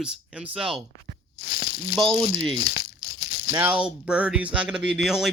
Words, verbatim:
himself, Bulgy. Now Birdie's not gonna be the only